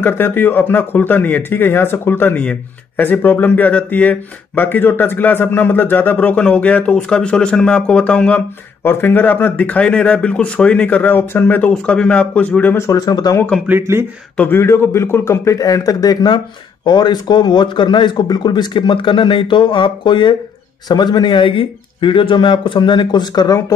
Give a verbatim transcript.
करते हैं तो ये अपना खुलता नहीं है, ठीक है, यहाँ से खुलता नहीं है, ऐसी प्रॉब्लम भी आ जाती है। बाकी जो टच ग्लास अपना मतलब ज्यादा ब्रोकन हो गया है तो उसका भी सॉल्यूशन मैं आपको बताऊंगा। और फिंगर अपना दिखाई नहीं रहा है, बिल्कुल शो ही नहीं कर रहा है ऑप्शन में, तो उसका भी मैं आपको इस वीडियो में सॉल्यूशन बताऊंगा कंप्लीटली। तो वीडियो को बिल्कुल कंप्लीट एंड तक देखना और इसको वॉच करना, इसको बिल्कुल भी स्किप मत करना, नहीं तो आपको ये समझ में नहीं आएगी वीडियो जो मैं आपको समझाने की कोशिश कर रहा हूँ। तो